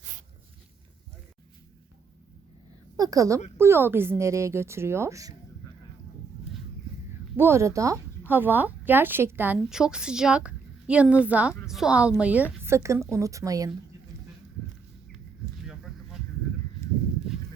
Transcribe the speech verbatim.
Bakalım bu yol bizi nereye götürüyor? Bu arada hava gerçekten çok sıcak. Yanınıza su almayı sakın unutmayın.